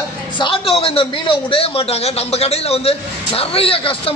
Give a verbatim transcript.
சாப்பிட்டவங்க இந்த மீனை விடவே மாட்டாங்க. நம்ம கடையில் வந்து நிறைய கஸ்டமர்